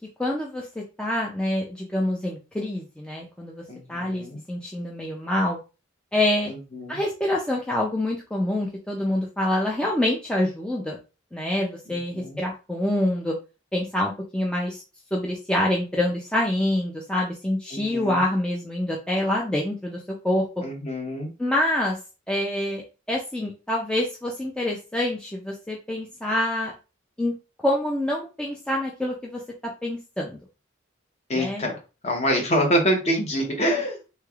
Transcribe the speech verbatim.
que quando você tá, né, digamos em crise, né, quando você tá ali se Uhum. sentindo meio mal, eh, a Uhum. respiração que é algo muito comum, que todo mundo fala, ela realmente ajuda, né, você Uhum. respirar fundo, pensar um pouquinho mais sobre esse ar entrando e saindo, sabe, sentir o Uhum. ar mesmo indo até lá dentro do seu corpo. Uhum. Mas, eh, é assim, talvez fosse interessante você pensar em como não pensar naquilo que você tá pensando, né. Eita, calma aí, entendi.